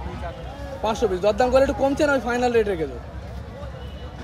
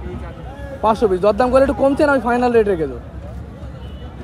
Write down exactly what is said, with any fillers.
পাঁচশো পিস দরদাম করে একটু কমছে না? আমি ফাইনাল রেট রেখে দেবো।